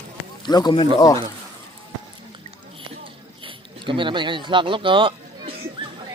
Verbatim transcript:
แล้วก็มันอ๋อก็ไม่ทำอะไรกันหลักแล้วก็